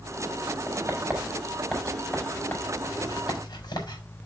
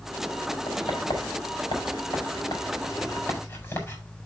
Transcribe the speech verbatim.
(no speech)